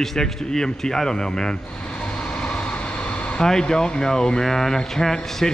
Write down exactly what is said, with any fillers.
Extra E M T, I don't know, man. I don't know, man. I can't sit